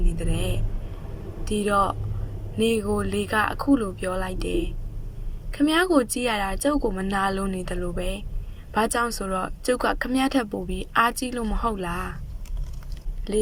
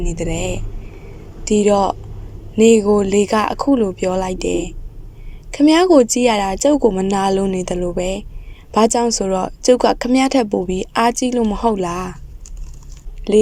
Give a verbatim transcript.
နေတဲ့ဒီတော့နေကိုလေကအခုလိုပြောလိုက်တယ်ခမည်းကိုကြည့်ရတာကျုပ်ကိုမနာလို့နေတယ်လို့ပဲဘာကြောင့်ဆိုတော့ကျုပ်ကခမည်းထက်ပိုပြီးအားကြီးလို့မဟုတ်လား